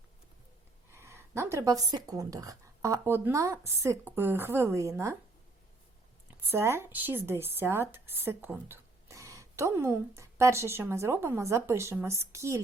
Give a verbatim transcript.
Нам треба в секундах, а одна сек... хвилина – це шістдесят секунд. Тому перше, що ми зробимо, запишемо, скільки